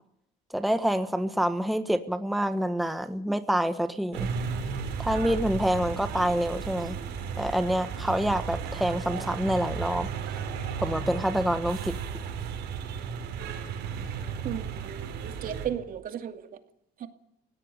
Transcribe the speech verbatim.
จะได้แทงซ้ำ ๆ ให้เจ็บมาก ๆ นาน ๆ ไม่ตายสักที ถ้ามีดมันแทงมันก็ตายเร็ว ใช่ไหม แต่อันเนี้ยเขาอยากแบบแทงซ้ำ ๆ หลาย ๆ รอบ สมกับเป็นฆาตกรโรคจิต อืม เกรซเป็นหนู หนูก็จะทำแบบนั้นแหละ